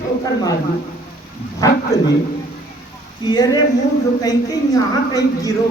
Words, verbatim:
उधर मारी भक्त ने कि अरे मुंह कहीं कहीं यहाँ कहीं गिरो